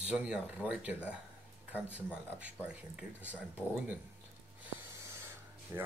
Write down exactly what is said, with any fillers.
Sonja Reuteler, kannst du mal abspeichern, gilt es ein Brunnen.